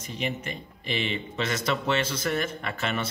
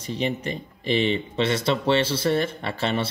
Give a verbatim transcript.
Siguiente, eh, pues esto puede suceder, acá no